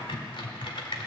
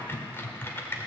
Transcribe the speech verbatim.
(no speech)